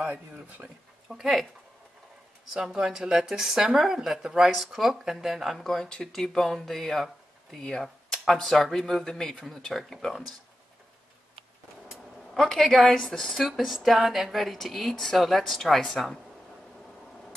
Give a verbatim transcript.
dry beautifully. Okay, so I'm going to let this simmer, let the rice cook, and then I'm going to debone the, uh, the uh, I'm sorry, remove the meat from the turkey bones. Okay guys, the soup is done and ready to eat, so let's try some.